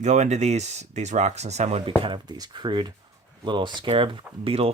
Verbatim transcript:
go into these these rocks, and some would be kind of these crude little scarab beetle